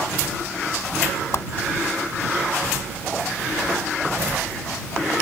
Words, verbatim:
(no speech)